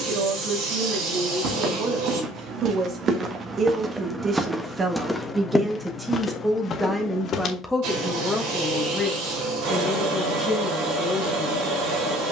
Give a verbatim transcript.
your Christianity and one of them, who was an ill-conditioned fellow, began to tease old Diamond by poking him roughly in the ribs. The neighborhood cheerleaders noticed it.